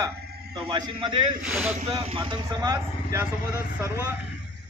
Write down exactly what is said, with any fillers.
तर वाशिममध्ये समस्त मातंग समाज त्यासोबतच सर्व